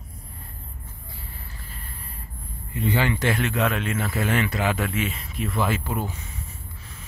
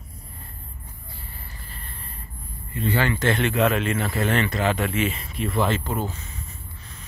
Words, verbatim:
Eles já interligaram ali naquela entrada ali que vai pro